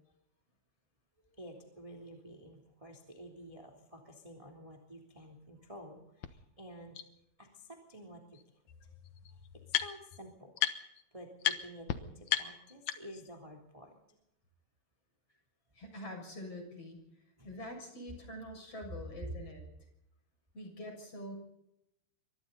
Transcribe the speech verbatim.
It really reinforced the idea of focusing on what you can control and accepting what you can't. It sounds simple, but putting it into practice is the hard part. Absolutely. That's the eternal struggle, isn't it? We get so